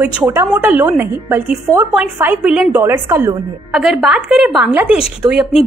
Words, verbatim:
कोई छोटा मोटा लोन नहीं बल्कि चार पॉइंट पाँच बिलियन डॉलर्स का लोन है। अगर बात करें बांग्लादेश की तो ये अपनी